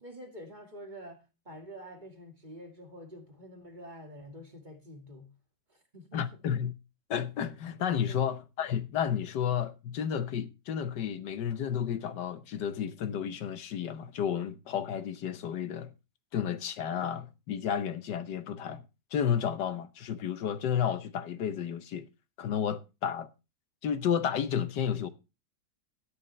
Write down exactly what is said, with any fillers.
那些嘴上说着把热爱变成职业之后就不会那么热爱的人，都是在嫉妒。那你说，那你那你说，真的可以，真的可以，每个人真的都可以找到值得自己奋斗一生的事业吗？就我们抛开这些所谓的挣的钱啊、离家远近啊这些不谈，真的能找到吗？就是比如说，真的让我去打一辈子游戏，可能我打，就是就我打一整天游戏，